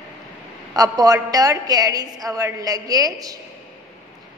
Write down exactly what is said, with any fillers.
A porter carries our luggage.